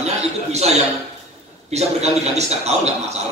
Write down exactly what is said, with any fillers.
itu bisa yang bisa berganti-ganti setiap tahun nggak masalah.